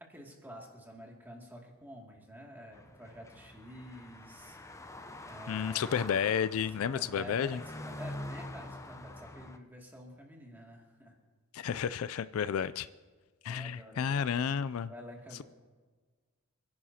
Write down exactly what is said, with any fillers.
aqueles clássicos americanos, só que com homens, né? É, Projeto X, Hum, é, Superbad. Lembra de Superbad? Superbad, Superbad, bem a cara de Superbad, só que versão feminina, né? Verdade. Adoro. O Caramba. elenco é Su-